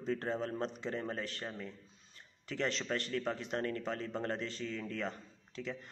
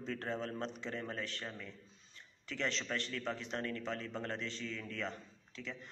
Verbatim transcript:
भी ट्रैवल मत करें मलेशिया में, ठीक है, स्पेशली पाकिस्तानी, नेपाली, बांग्लादेशी, इंडिया, ठीक है।